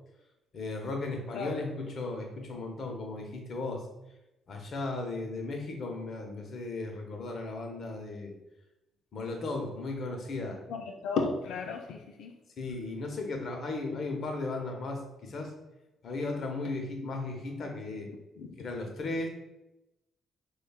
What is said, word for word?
Eh, rock en español Claro. escucho, escucho un montón, como dijiste vos. Allá de, de México me empecé a recordar a la banda de Molotov, muy conocida. Sobre todo, claro, sí, sí, sí. Sí, y no sé qué otra, hay, hay un par de bandas más, quizás había otra muy vieji- más viejita que, que eran Los Tres,